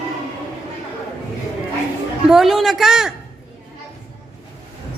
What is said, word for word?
बोलू नका.